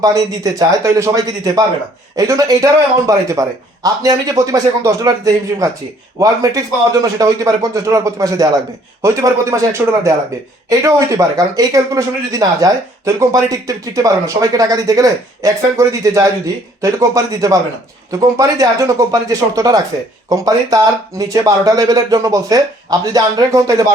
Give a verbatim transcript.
বানিয়ে দিতে চায় তাহলে সবাইকে দিতে পারবে না, এই জন্য এটারও অ্যামাউন্ট বাড়াইতে পারে। আপনি আমি যে প্রতি মাসে এখন দশ ডলার দিতে হিমশিম খাচ্ছি, ওয়ার্ল্ড মেট্রিক্স পাওয়ার জন্য সেটা হইতে পারে পঞ্চাশ ডলার প্রতি মাসে দেওয়া লাগবে, হইতে পারে প্রতি মাসে একশো ডলার দেওয়া লাগবে, এইটাও হইতে পারে। কারণ এই ক্যালকুলেশনে যদি না যায় তাহলে কোম্পানি টিকতে টিকতে পারবে না। সবাইকে টাকা দিতে গেলে এক্সটেন্ড করে দিতে যায় যদি, তাহলে কোম্পানি দিতে পারবে না। তো কোম্পানি দেওয়ার জন্য কোম্পানি যে শর্তটা রাখছে, কোম্পানি তার নিচে বারোটা লেভেলের জন্য বলছে আপনি যদি আনর্যাঙ্ক হন তাহলে